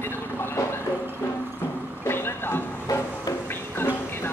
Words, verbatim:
එතකොට බලන්න ඊළඟ පින්කරම් කියන